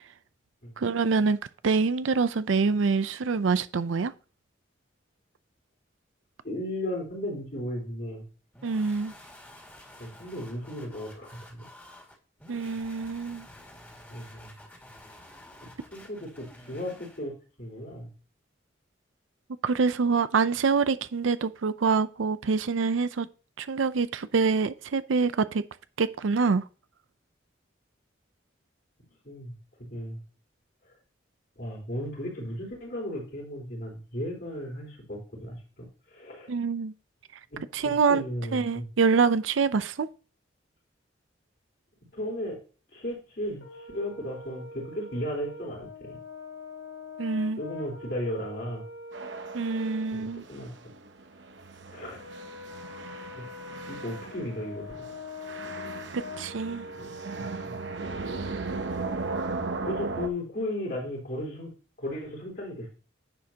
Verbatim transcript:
그러면은 그때 힘들어서 매일매일 술을 마셨던 거야? 일 년 삼백육십오 일 중에 음, 삼백오십 일을 먹을 것 같은데. 음, 그래서 술도 또 중요할 때부터 친구나. 그래서 안 세월이 긴데도 불구하고 배신을 해서 충격이 두 배, 세 배가 됐겠구나. 그치. 되게, 와, 뭘 도대체 무슨 생각으로 이렇게 해본지 난 이해가 할 수가 없거든, 아직도. 음, 그 그때는 친구한테 연락은 취해봤어? 처음에 취했지, 취하고 나서 계속 계속 미안했어, 나한테. 음, 조금만 기다려라. 음, 이러면서 끝났어. 이거 어떻게 믿어, 이거. 그치. 그래서 그 코인이 나중에 거래소, 성- 거래소 성장이 됐어.